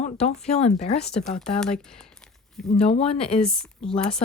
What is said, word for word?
don't, don't feel embarrassed about that. Like, no one is less